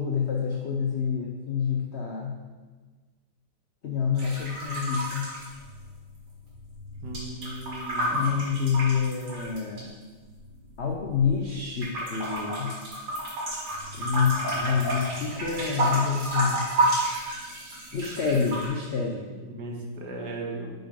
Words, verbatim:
poder fazer as coisas e fingir que tá... que nem uma mulher que não existe. Hum. É... algo místico. Místico é... mistério, mistério. Mistério.